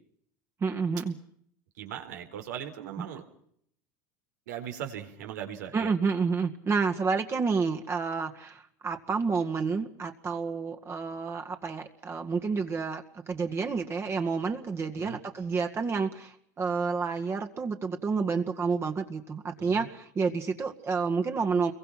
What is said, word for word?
Mhm mhm. Gimana ya, kalau soal ini tuh memang nggak bisa sih, emang nggak bisa, iya. Mhm mhm mhm. Nah, sebaliknya nih, eee, apa momen atau, eee, apa ya, eee, mungkin juga, eee, kejadian gitu ya, ya momen, kejadian, Mhm. atau kegiatan yang, eee, layar tuh betul-betul ngebantu kamu banget gitu? Artinya, Mhm. ya di situ, eee, mungkin momen-mom